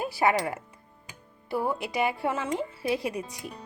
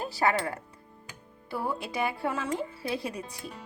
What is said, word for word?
সারা রাত। তো এটা এখন আমি রেখে দিচ্ছি।